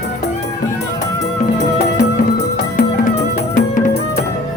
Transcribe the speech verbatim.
(no speech)